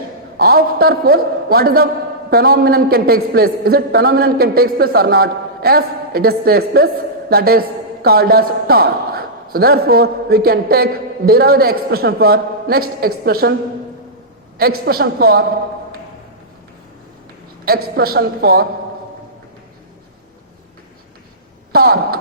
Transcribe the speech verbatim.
After force, what is the phenomenon can takes place? Is it phenomenon can takes place or not? Yes, it is takes place. That is called as torque. So therefore, we can take derive the expression for next expression. Expression for expression for torque.